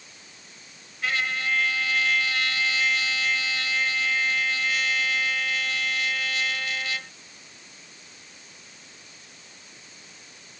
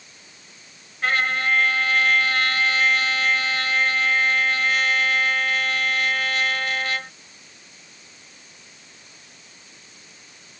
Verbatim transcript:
(no speech)